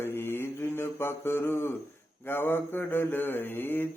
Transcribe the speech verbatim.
ही जुन पाखरू गावाकडलं हे